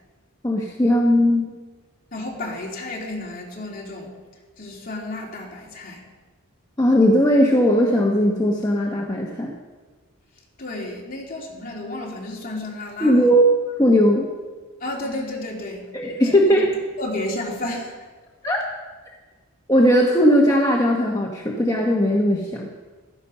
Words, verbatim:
好香。然后白菜也可以拿来做那种就是酸辣大白菜。啊！你这么一说，我都想自己做酸辣大白菜。对，那个叫什么来着？忘了，反正就是酸酸辣辣的。兔妞。啊，对对对对对，特别下饭。我觉得兔妞加辣椒才好吃，不加就没那么香。